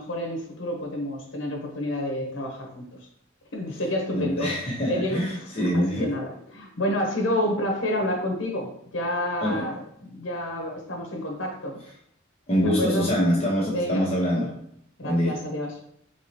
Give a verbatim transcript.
mejor en un futuro podemos tener oportunidad de trabajar juntos. Sería estupendo. Sería sí, sí. Nada. Bueno, ha sido un placer hablar contigo. Ya, ya estamos en contacto. Un gusto, Susana. Estamos, estamos hablando. Gracias, adiós.